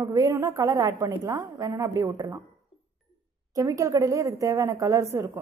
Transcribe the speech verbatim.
நமக்கு வேணும்னா colour add பண்ணிக்கலாம், வேணும்னா அப்படியே விட்டுறலாம். கெமிக்கல் கடையிலேயே இதுக்கு தேவையான கலர்ஸும் இருக்கும்.